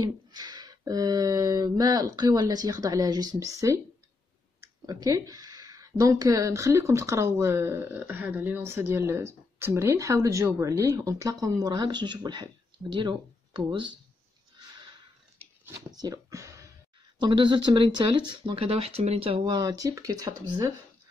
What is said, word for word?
ما القوى التي يخضع لها جسم سي. اوكي دونك نخليكم تقراو هذا لي نونس ديال التمرين، حاولوا تجاوبوا عليه ونتلاقاو من موراها باش نشوفوا الحل. ديروا بوز سيروا. دونك دوزو التمرين الثالث. دونك هذا واحد التمرين حتى هو تيب كيتحط بزاف.